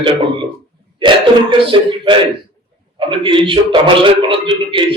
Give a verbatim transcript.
এত লোকের স্যাক্রিফাইস, আমরা কি এইসব তামাশা করার জন্য কি